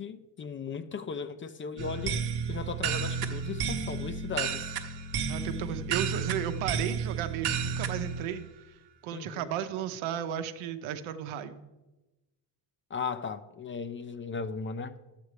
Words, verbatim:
E muita coisa aconteceu. E olha, eu já tô atrasado, acho que duas expansões, são duas cidades. Ah, tem muita coisa. Eu, eu parei de jogar mesmo, nunca mais entrei. Quando tinha acabado de lançar, eu acho que a história do raio. Ah, tá. É, em Inazuma, né?